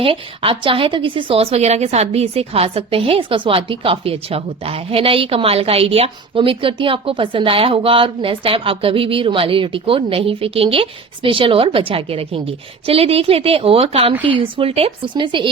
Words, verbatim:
हैं। आप चाहे तो किसी सॉस वगैरह के साथ भी इसे खा सकते हैं, इसका स्वाद भी काफी अच्छा होता है है ना। ये कमाल का आइडिया, उम्मीद करती हूँ आपको पसंद आया होगा और नेक्स्ट टाइम आप कभी भी रुमाली रोटी को नहीं फेंकेंगे, स्पेशल और बचा के रखेंगे। चलिए देख लेते हैं और काम की यूजफुल टिप्स। उसमें से